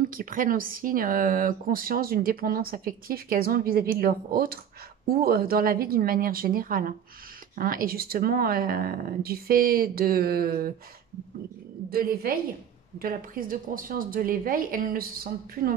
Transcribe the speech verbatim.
qui prennent aussi euh, conscience d'une dépendance affective qu'elles ont vis-à-vis de leur autre ou euh, dans la vie d'une manière générale. Hein, et justement, euh, du fait de, de l'éveil, de la prise de conscience de l'éveil, elles ne se sentent plus non